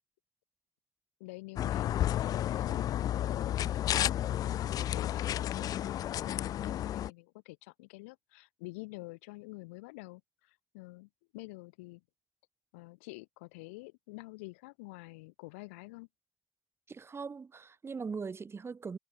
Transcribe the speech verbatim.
Đấy, nếu mà thì mình cũng có thể chọn những cái lớp beginner cho những người mới bắt đầu. Ờ, bây giờ thì, ờ, chị có thấy đau gì khác ngoài cổ vai gáy không? Chị không, nhưng mà người chị thì hơi cứng.